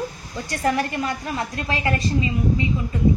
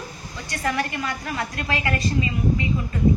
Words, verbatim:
వచ్చే సమ్మర్కి మాత్రం అదిరిపోయే కలెక్షన్ మేము మీకు ఉంటుంది.